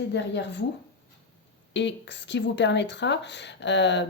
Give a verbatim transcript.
derrière vous et ce qui vous permettra euh,